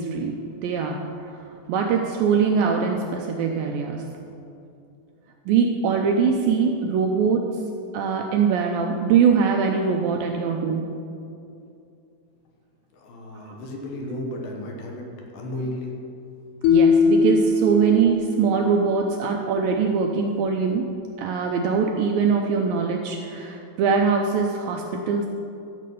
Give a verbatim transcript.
history. They are. But it's rolling out in specific areas. We already see robots uh, in warehouse. Do you have any robot at your home? Yes, because so many small robots are already working for you uh, without even of your knowledge. Warehouses, hospitals,